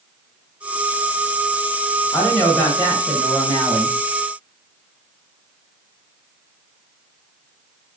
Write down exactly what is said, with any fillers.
I don't know about that, said Nora O'Malley.